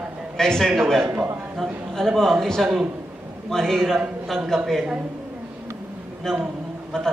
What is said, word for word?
Kay Sir Noel po. Na, alam mo, ang isang mahirap tanggapin ng